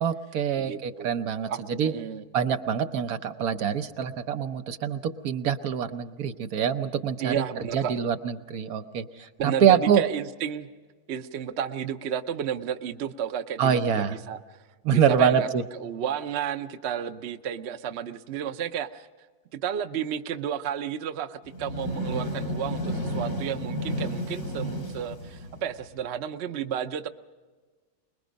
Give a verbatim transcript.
Oke oke, Gitu. keren banget sih. Ak Jadi, mhm. banyak banget yang Kakak pelajari setelah Kakak memutuskan untuk pindah ke luar negeri gitu ya, untuk Iya, mencari bener, kerja di Kak. luar negeri, oke. Bener, Tapi jadi aku kayak insting insting bertahan hidup kita tuh bener-bener hidup tau, Kak, kayak di Oh mana kita iya, bisa bener bisa kayak banget sih. ngatur keuangan, kita lebih tega sama diri sendiri, maksudnya kayak kita lebih mikir dua kali gitu loh, Kak, ketika mau mengeluarkan uang untuk sesuatu yang mungkin kayak mungkin sem se apa ya, sesederhana mungkin beli baju atau